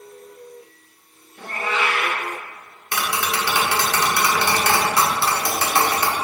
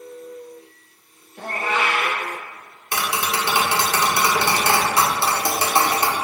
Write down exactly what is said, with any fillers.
(no speech)